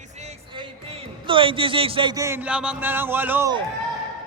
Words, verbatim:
twenty-six eighteen lamang na ng walo.